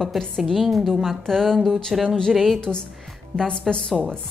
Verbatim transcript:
perseguindo, matando, tirando direitos das pessoas.